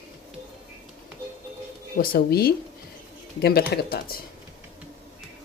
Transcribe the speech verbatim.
واسويه جنب الحاجه بتاعتي.